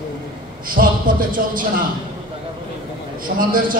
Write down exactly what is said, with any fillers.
সৎ পথে চলছে না। সমাজের